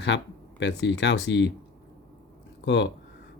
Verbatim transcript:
ครับแปดสี่เก้าสี่ก็